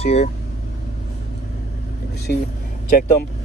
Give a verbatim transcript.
here. You see, check them.